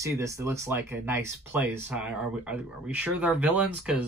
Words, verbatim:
see this, it looks like a nice place. Are we, are, are we sure they're villains? Because